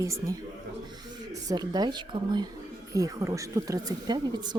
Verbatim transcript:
Різні з сердечками і хороші. Тут тридцять п'ять відсотків.